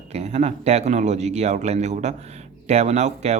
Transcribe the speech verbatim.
सकते हैं, है ना। टेक्नोलॉजी की आउटलाइन देखो बेटा, टे बनाओ, क्या